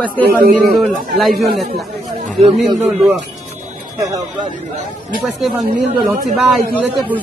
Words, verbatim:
Parce que il mille dollars, la violette là. mille dollars. Il parce que mille dollars, on t'y va, il était pour